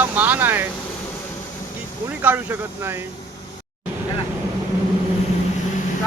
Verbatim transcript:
मान आहे ती कोणी काढू शकत नाही.